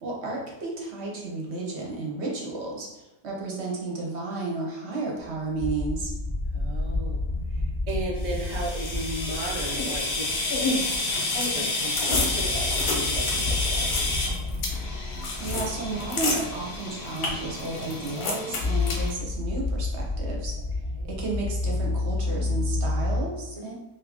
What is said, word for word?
Well, art can be tied to religion and rituals, representing divine or higher power meanings. Oh. And then how is modern art distinct from contemporary art? Yeah, so modern art often challenges old ideas and embraces new perspectives. It can mix different cultures and styles, and